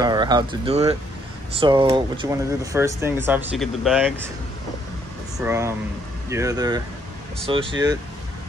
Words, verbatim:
or how to do it. So what you want to do, the first thing is obviously get the bags from your other associate.